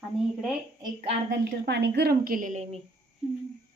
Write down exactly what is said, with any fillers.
आणि इकडे एक अर्धा लिटर पाणी गरम केलेलं आहे मी.